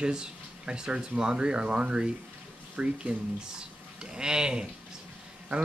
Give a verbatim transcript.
I started some laundry. Our laundry freaking stinks.